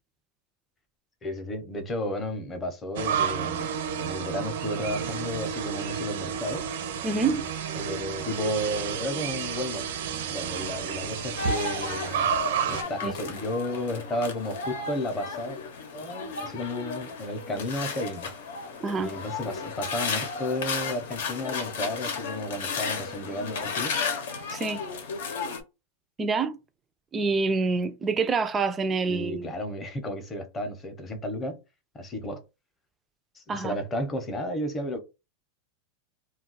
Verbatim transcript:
Sí, sí, sí. De hecho, bueno, me pasó de que en el verano estuve trabajando así como en un supermercado. Ujú. Eh, tipo, era como un Walmart. Ya, pues, la, y la cosa es que está, eso, yo estaba como justo en la pasada, así como en el camino hacia Viña. Ajá. Y entonces pas- pasaban harto de Argentina a comprar, así como cuando estábamos recién llegando a Chile. Sí, mira. ¿Y mm, de qué trabajabas en Y el... claro, me- como que se gastaban, no sé, trescientas lucas, así como se se la Ajá. gastaban como si nada. Y yo decía, pero